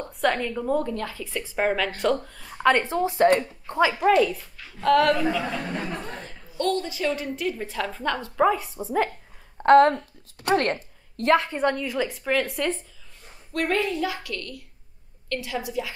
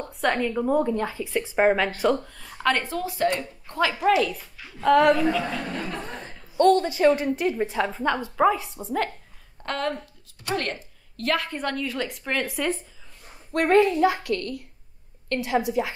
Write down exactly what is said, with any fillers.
certainly in Glamorgan it's experimental, and it's also quite brave. Um, all the children did return from that was Bryce, wasn't it? Um, it's brilliant. Yak is unusual experiences. We're really lucky in terms of Yak